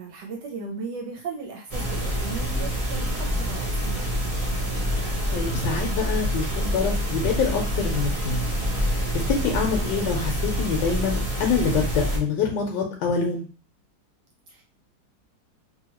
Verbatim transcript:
الحاجات اليومية بيخلّي الإحساس بالأمان يفضل أكتر. طيب ساعات بقى بيكون طرف يبادر أكتر من التاني، تفتكري أعمل إيه لو حسيت إني دايمًا أنا اللي بابدأ من غير ما أضغط أو ألوم؟